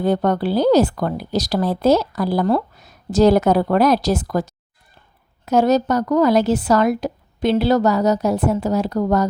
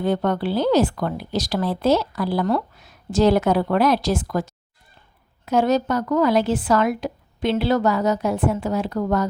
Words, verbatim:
కరివేపాకుల్ని వేసుకోండి. ఇష్టమైతే అల్లము జీలకర్ర కూడా యాడ్ చేసుకోవచ్చు. కరివేపాకు అలాగే సాల్ట్ పిండిలో బాగా కలిసేంత వరకు బాగా